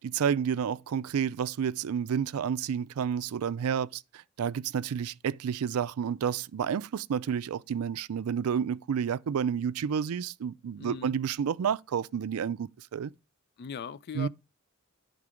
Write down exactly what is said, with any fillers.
Die zeigen dir dann auch konkret, was du jetzt im Winter anziehen kannst oder im Herbst. Da gibt's natürlich etliche Sachen und das beeinflusst natürlich auch die Menschen, ne? Wenn du da irgend 'ne coole Jacke bei 'nem YouTuber siehst, w wird man Mhm. die bestimmt auch nachkaufen, wenn die einem gut gefällt. Ja, okay, ja. Mhm.